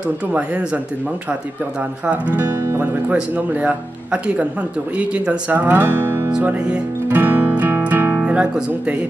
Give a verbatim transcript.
tun tu ma hen zan tin mang tha ti pek dan kha awan khoi khoi sinom le a aki kan man tu i kin kan sanga chuan hi helai ko zung te hi